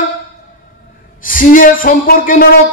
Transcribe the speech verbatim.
CA সম্পর্কে নানা